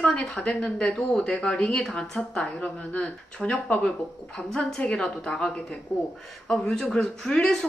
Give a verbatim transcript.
시간이 다 됐는데도 내가 링이 다 안 찼다 이러면은 저녁밥을 먹고 밤 산책이라도 나가게 되고, 아, 요즘 그래서 분리수